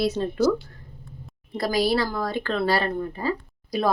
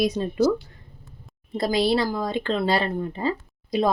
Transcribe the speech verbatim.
చేసినట్టు ఇంకా మెయిన్ అమ్మవారు ఇక్కడ ఉన్నారనమాట.